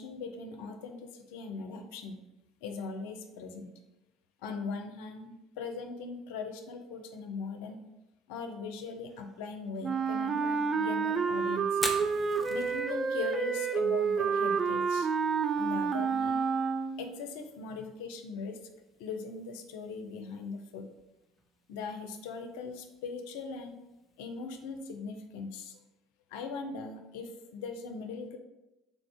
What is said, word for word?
between authenticity and adaptation is always present. On one hand, presenting traditional foods in a modern or visually applying way can attract younger audience, making them curious about their heritage. On the other hand, excessive modification risks losing the story behind the food, the historical, spiritual, and emotional significance. I wonder if there's a middle